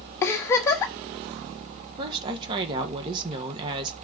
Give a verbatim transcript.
First I tried out what is known as